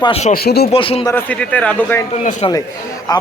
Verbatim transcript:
পাঁচশো শুধু বসুন্ধরা সিটিতে রাদুকা ইন্টারন্যাশনালে।